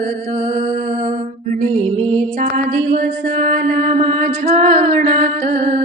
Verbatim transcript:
नेहमीचा दिवस आला माझ्या अंगणात.